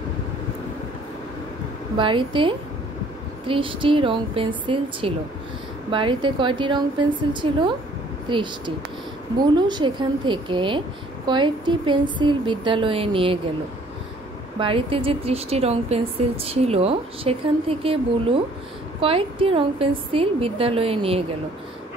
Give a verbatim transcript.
বাড়িতে ত্রিশটি রং পেন্সিল ছিল। বাড়িতে কয়টি রং পেন্সিল ছিল? ত্রিশটি। বুলু সেখান থেকে কয়েকটি পেন্সিল বিদ্যালয়ে নিয়ে গেল। বাড়িতে যে ত্রিশটি রং পেন্সিল ছিল সেখান থেকে বুলু কয়েকটি রং পেন্সিল বিদ্যালয়ে নিয়ে গেল।